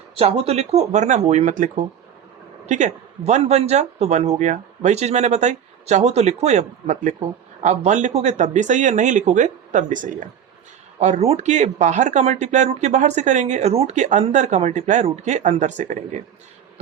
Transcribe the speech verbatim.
चाहो तो लिखो वरना वो ही मत लिखो, ठीक है। वन वन जा तो वन हो गया, वही चीज़ मैंने बताई, चाहो तो लिखो या मत लिखो। आप वन लिखोगे तब भी सही है, नहीं लिखोगे तब भी सही है। और रूट के बाहर का मल्टीप्लाई रूट के बाहर से करेंगे, रूट के अंदर का मल्टीप्लाई रूट के अंदर से करेंगे।